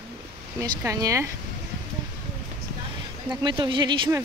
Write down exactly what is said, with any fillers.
mieszkanie. Tak my to wzięliśmy